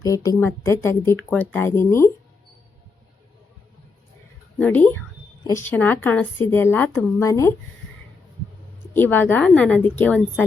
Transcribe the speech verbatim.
ಪ್ಲೇಟಿಗೆ ಮತ್ತೆ ತೆಗೆದಿಟ್ಕೊಳ್ತಾ ಇದ್ದೀನಿ. ನೋಡಿ ಎಷ್ಟು ಚೆನ್ನಾಗಿ ಕಾಣಿಸ್ತಿದೆ ಅಲ್ಲ ತುಂಬಾ. ಇವಾಗ ನಾನು ಅದಕ್ಕೆ ಒಂದು